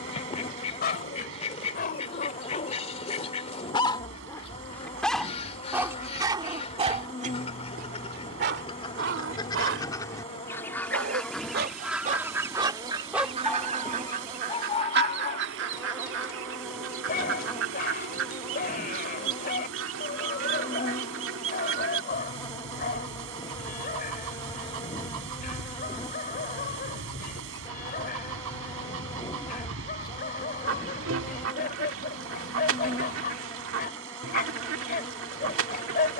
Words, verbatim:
(no speech)